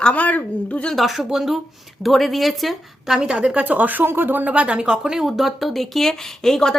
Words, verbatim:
আমার দুজন দর্শক বন্ধু ধরে দিয়েছে, তো আমি তাদের কাছে অসংখ্য ধন্যবাদ। আমি কখনোই উদ্ধত্ত দেখিয়ে এই কথা